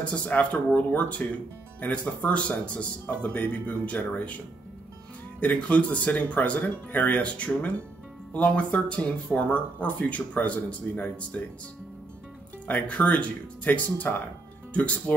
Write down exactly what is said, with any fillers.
census after World War Two, and it's the first census of the baby boom generation. It includes the sitting president, Harry S. Truman, along with thirteen former or future presidents of the United States. I encourage you to take some time to explore